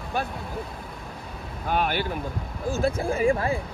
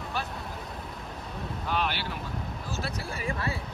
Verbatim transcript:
बस हाँ एक नंबर उधर चल रहा है भाई।